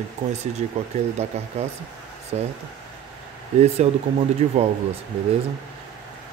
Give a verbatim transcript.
coincidir com aquele da carcaça, certo? Esse é o do comando de válvulas, beleza?